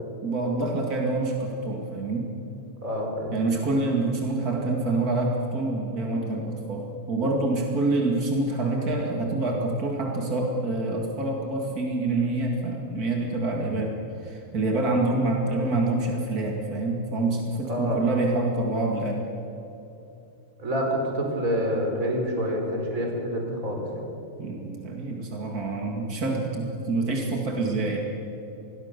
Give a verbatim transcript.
بوضح لك يعني إن هو مش كرتون، فاهمني؟ اه يعني مش كل الرسوم متحركة فنقول عليها كرتون وهي منتج للأطفال، وبرضه مش كل الرسوم متحركة هتبقى كرتون حتى سواء آه، أطفال أو كبار. في أنميات، فالأنميات دي تبع اليابان. اليابان عندهم مع- تقريبا ما عندهمش أفلام، فاهم؟ فهم ثقافتهم كلها اه بيحاولوا يطلعوها بالآلة. لا كنت طفل غريب شوية، ما كانش ليا في الحتت دي خالص يعني. مم، غريب بصراحة. مش فاهم أنت كنت بتعيش طفولتك إزاي؟